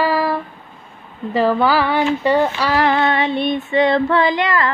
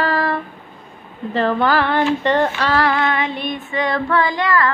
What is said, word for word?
दवांत आलीस भल्या